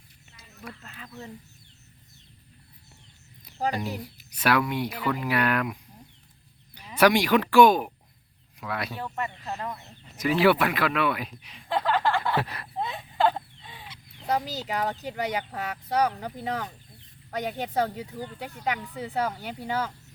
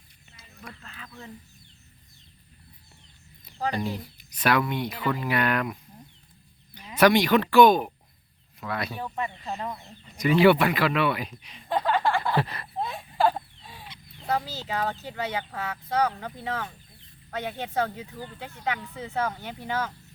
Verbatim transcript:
เบิดปลาเพิ่นอันนี้สาวมีคนงามสามีคนโก้ไว้โยปั่นเขาหน่อยชุดโยปั่นเขาหน่อยสามีก็คิดว่าอยากพากซ่องเนาะพี่น้องว่าอยากเฮ็ดซ่อง YouTube จักสิตั้งชื่อซ่องหยังพี่น้อง